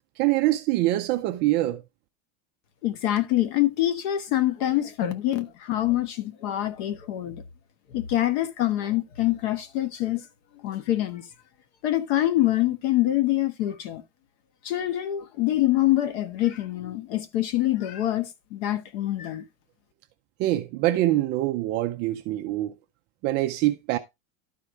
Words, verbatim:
can erase the years of a fear. Exactly, and teachers sometimes forget how much power they hold. A careless comment can crush their child's confidence, but a kind one can build their future. Children, they remember everything, you know, especially the words that own them. Hey, but you know what gives me hope? When I see parents